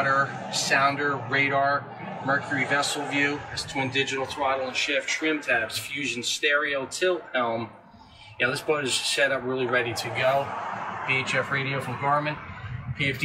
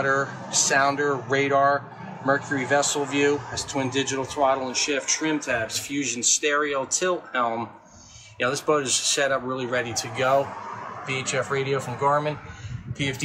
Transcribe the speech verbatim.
sounder, radar, Mercury vessel view, has twin digital throttle and shift, trim tabs, Fusion stereo, tilt helm. Yeah, this boat is set up really ready to go. V H F radio from Garmin, P F D